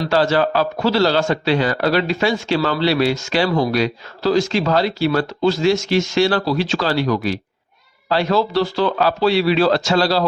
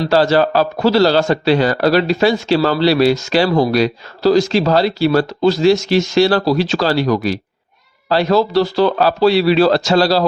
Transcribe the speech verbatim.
अंदाजा आप खुद लगा सकते हैं। अगर डिफेंस के मामले में स्कैम होंगे तो इसकी भारी कीमत उस देश की सेना को ही चुकानी होगी। आई होप दोस्तों आपको ये वीडियो अच्छा लगा हो।